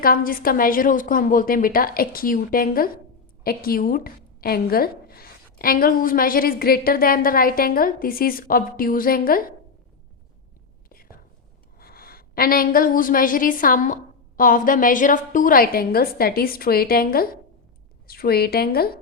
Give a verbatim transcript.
कम जिसका मेजर हो उसको हम बोलते हैं बेटा acute angle, acute angle. Angle whose major is greater than the right angle, this is obtuse angle. An angle whose measure is sum of the measure of two right angles, that is straight angle, straight angle.